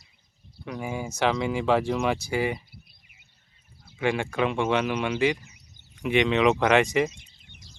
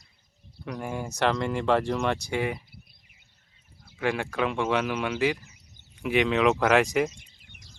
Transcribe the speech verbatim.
અને સામેની બાજુમાં છે આપણે નકળંગ ભગવાનનું મંદિર, જે મેળો ભરાય છે.